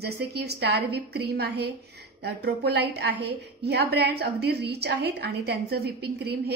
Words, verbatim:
जसे की star whip cream आहे, ट्रोपोलाइट आहे. ह्या ब्रँड्स अगदी रिच आहेत आणि त्यांचं व्हिपिंग क्रीम हे